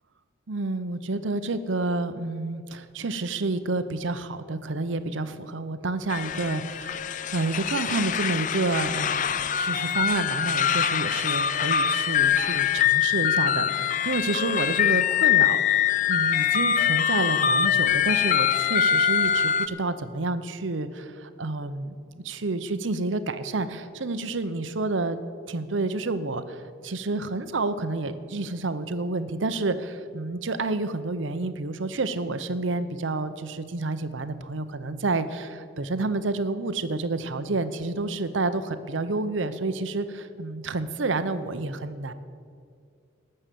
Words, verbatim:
嗯，我觉得这个，嗯，确实是一个比较好的，可能也比较符合我当下一个，呃，一个状况的这么一个，呃，就是方案吧。那我确实也是可以去去尝试一下的。因为其实我的这个困扰，嗯，已经存在了蛮久的，但是我确实是一直不知道怎么样去，嗯，去去进行一个改善。甚至就是你说的挺对的，就是我其实很早我可能也意识到我这个问题，但是，嗯，就碍于很多原因，比如说确实我身边比较就是经常一起玩的朋友，可能在本身他们在这个物质的这个条件，其实都是大家都很比较优越，所以其实，嗯，很自然的我也很难